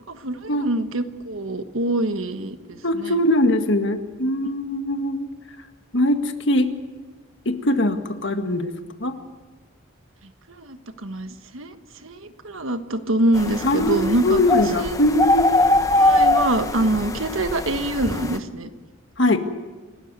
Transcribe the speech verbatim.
古いのも結構多いであ、すね。そうなんですね。うーん、毎月いくらかかるんですか？いくらだったかな、せん、せんいくらだったと思うんですああ、けど、なんかそうなんだ。うーん、私の場合は、あの、携帯が au なんですね。はい。